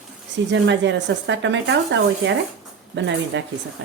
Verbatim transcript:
સિઝનમાં જ્યારે સસ્તા ટમેટા આવતા હોય ત્યારે બનાવીને રાખી શકાય.